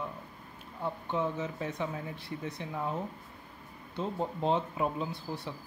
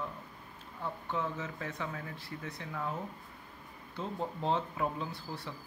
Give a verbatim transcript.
आपका अगर पैसा मैनेज सीधे से ना हो तो बहुत प्रॉब्लम्स हो सकती